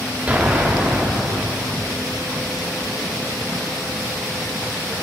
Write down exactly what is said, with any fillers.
(no speech)